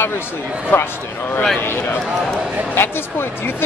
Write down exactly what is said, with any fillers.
Obviously, you've crushed it already. Right. You know. At this point, do you think